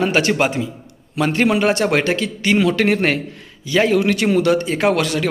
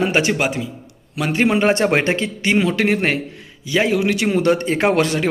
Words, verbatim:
आनंदाची बातमी, मंत्रिमंडळाच्या बैठकीत तीन मोठे निर्णय. या योजनेची मुदत एका वर्षासाठी